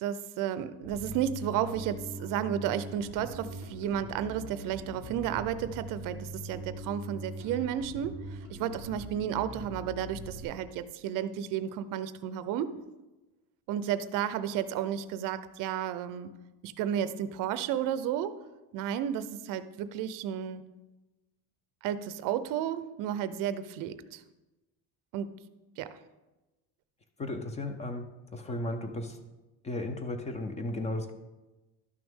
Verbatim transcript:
Das, ähm das ist nichts, worauf ich jetzt sagen würde: „Ah, ich bin stolz drauf“, wie jemand anderes, der vielleicht darauf hingearbeitet hätte, weil das ist ja der Traum von sehr vielen Menschen. Ich wollte auch zum Beispiel nie 'n Auto haben, aber dadurch, dass wir halt jetzt hier ländlich leben, kommt man nicht drum herum. Und selbst da habe ich jetzt auch nicht gesagt: „Ja, ähm, ich gönne mir jetzt den Porsche“ oder so. Nein, das ist halt wirklich 'n altes Auto, nur halt sehr gepflegt. Und ja. Mich würde interessieren, ähm, du hast vorhin gemeint, du bist eher introvertiert und eben genau das